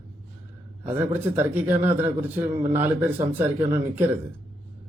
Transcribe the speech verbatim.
അതിനെക്കുറിച്ച് തർക്കിക്കാനോ അതിനെക്കുറിച്ച് നാല് പേര് സംസാരിക്കാനോ നിൽക്കരുത്.